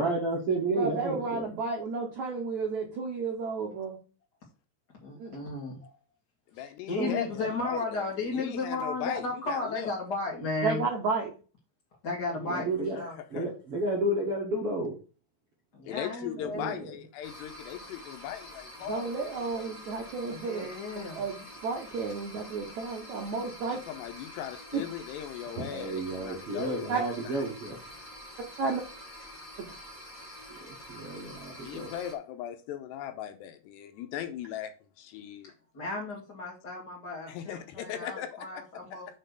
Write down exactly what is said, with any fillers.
Right down seventy-eight. No, they were riding a bike with no turning wheels at two years old, bro. Mm-mm. Back then, these niggas in my ride down. These niggas in my ride down car. They got a bike, man. They got a bike. They got a bike. They, gotta, they, they gotta do what they gotta do though. Yeah, yeah, they treat the bike. Hey, hey, drinking. They treat the bike like. Oh, they um, I can't put a bike in. That's what I'm talking about. Motorcycle. Like you try to steal it, they on your ass. They go. Hard to go. I'm trying to. You didn't play about nobody stealing our bike back then. You think we laughing shit. Man, I remember somebody stole my bike. I was crying so much.